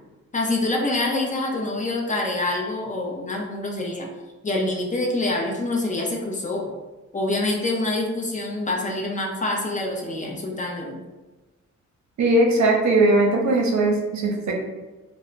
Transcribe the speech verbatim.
O sea, si tú la primera vez le dices a tu novio que haré algo o una grosería, y al límite de que le hables una grosería se cruzó, obviamente una discusión va a salir más fácil la grosería insultándolo. Sí, exacto, y obviamente pues eso es, eso es feo.